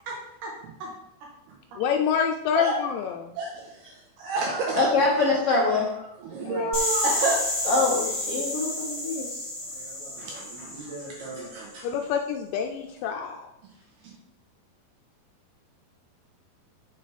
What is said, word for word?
Wait, Mari, start one. Okay, I'm finna start one. Right. Oh, shit. What the fuck is this? What the fuck is Baby Tribe?